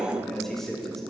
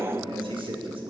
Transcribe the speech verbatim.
As he said, it's